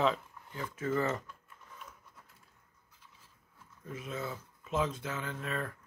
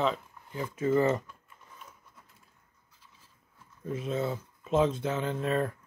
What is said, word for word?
You have to, uh, there's uh, plugs down in there.